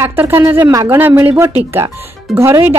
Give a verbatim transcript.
डाक्तरखाना रे मागणा मिलिबो टीका। घरोई